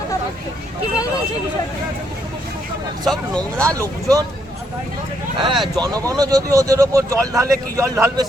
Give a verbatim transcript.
সব নোংরা লোকজন। হ্যাঁ, জনগণ যদি ওদের ওপর জল ঢালে, কি জল ঢালবে